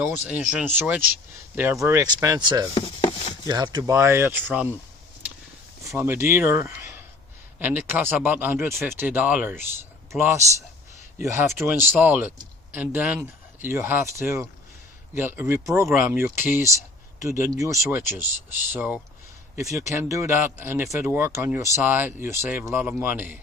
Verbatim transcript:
Those ancient switch, they are very expensive. You have to buy it from from a dealer, and it costs about one hundred fifty dollars. Plus, you have to install it, and then you have to get reprogram your keys to the new switches. So, if you can do that, and if it works on your side, you save a lot of money.